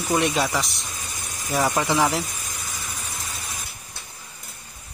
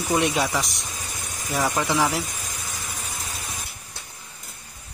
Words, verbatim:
kulay gatas. Kaya palitan natin.